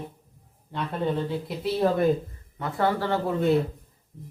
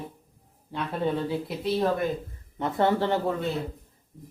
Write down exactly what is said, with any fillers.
না খেলে হলে যে খেতেই হবে, মাথা যন্ত্রণা করবে,